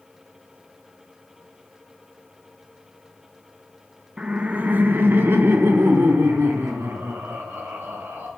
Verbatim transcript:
(no speech)